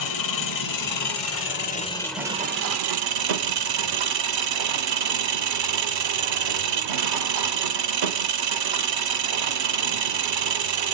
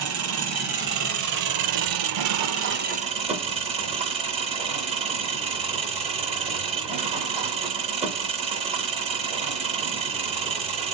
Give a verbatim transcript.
(no speech)